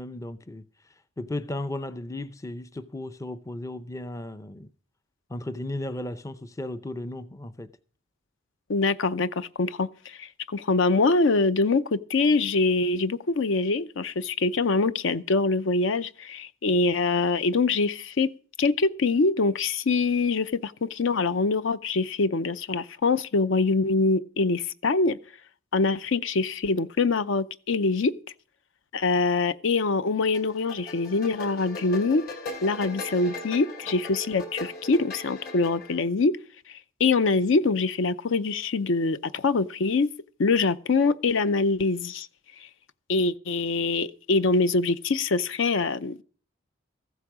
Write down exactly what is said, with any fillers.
Donc, euh, le peu de temps qu'on a de libre, c'est juste pour se reposer ou bien euh, entretenir les relations sociales autour de nous, en fait. D'accord, d'accord, je comprends. Je comprends. Bah moi, euh, de mon côté, j'ai j'ai beaucoup voyagé. Alors, je suis quelqu'un vraiment qui adore le voyage. Et, euh, et donc, j'ai fait quelques pays. Donc, si je fais par continent, alors en Europe, j'ai fait, bon, bien sûr, la France, le Royaume-Uni et l'Espagne. En Afrique, j'ai fait donc le Maroc et l'Égypte. Euh, et en- au Moyen-Orient, j'ai fait les Émirats arabes unis, l'Arabie saoudite. J'ai fait aussi la Turquie, donc c'est entre l'Europe et l'Asie. Et en Asie, donc j'ai fait la Corée du Sud euh, à trois reprises, le Japon et la Malaisie. Et, et, et dans mes objectifs, ce serait euh,